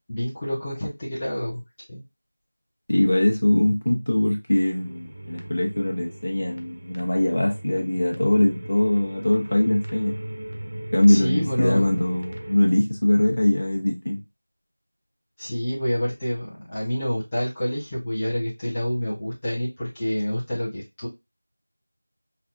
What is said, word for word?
vínculos con gente que la haga, po, ¿cachai? Sí, igual eso es un punto porque en el colegio no le enseñan una malla básica que a todo, le- todo, a todo el país le enseñan. En cambio, en la Sí, universidad, bueno, cuando uno elige su carrera, ya es distinto. sí, pues y aparte a mí no me gustaba el colegio, pues y ahora que estoy en la U me gusta venir porque me gusta lo que estudio.